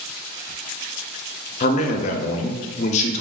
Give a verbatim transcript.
Her man at that morning, when she